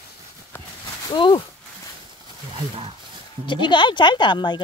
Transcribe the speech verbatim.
오. 야야. 음. 이거 알 잘다 엄마 이거.